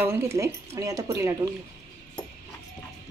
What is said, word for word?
लावून घेतले आणि आता पुरी लाटून घेऊ.